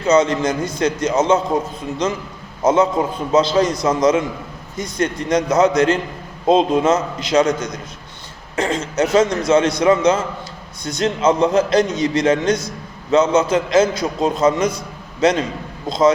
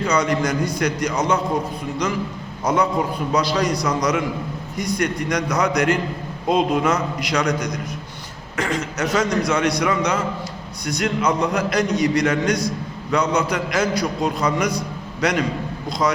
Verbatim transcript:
alimlerin hissettiği Allah korkusundan, Allah korkusunun başka insanların hissettiğinden daha derin olduğuna işaret edilir. Efendimiz Aleyhisselam da sizin Allah'ı en iyi bileniniz ve Allah'tan en çok korkanınız benim. Bukhari